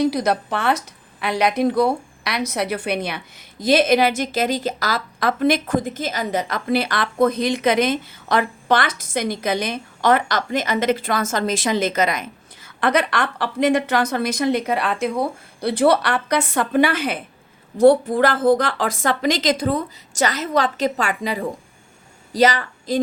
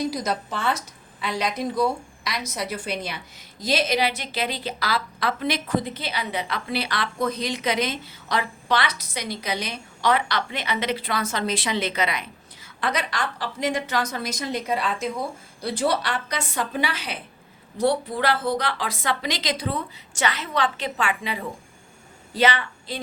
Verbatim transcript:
to the past and letting go and सजोफेनिया। ये energy कह रही कि आप अपने खुद के अंदर अपने आप को हील करें और पास्ट से निकलें और अपने अंदर एक ट्रांसफॉर्मेशन लेकर आएँ। अगर आप अपने अंदर ट्रांसफॉर्मेशन लेकर आते हो तो जो आपका सपना है वो पूरा होगा, और सपने के थ्रू चाहे वो आपके पार्टनर हो या इन